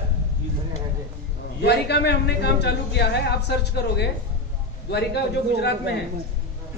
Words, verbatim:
द्वारिका में हमने काम चालू किया है, आप सर्च करोगे द्वारिका जो गुजरात में है,